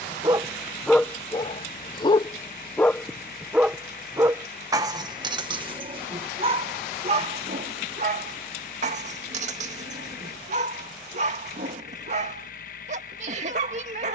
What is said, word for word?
(no speech)